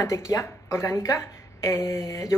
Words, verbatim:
mantequilla orgánica, eh, yo